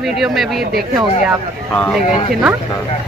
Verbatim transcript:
Video में भी देखे होंगे आप, हाँ, ले गए थे ना।